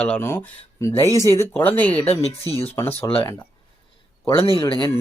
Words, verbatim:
தயவு செய்து குழந்தைகிட்ட மிக்சி யூஸ் பண்ண சொல்ல வேண்டாம். குழந்தைகள் விடுங்க.